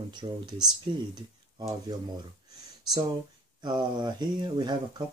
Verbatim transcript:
control the speed of your motor. So uh, here we have a couple